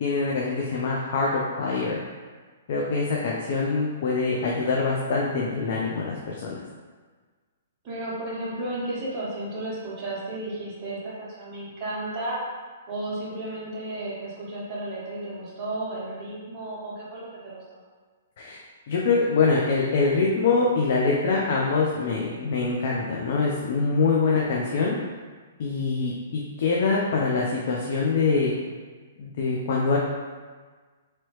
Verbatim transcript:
tiene una canción que se llama Heart of Fire. Creo que esa canción puede ayudar bastante en el ánimo a las personas. Pero, por ejemplo, ¿en qué situación tú la escuchaste y dijiste: "Esta canción me encanta"? ¿O simplemente escuchaste la letra y te gustó, el ritmo, o qué fue lo que te gustó? Yo creo que, bueno, el el ritmo y la letra ambos me me encantan, ¿no? Es muy buena canción y y queda para la situación de de cuando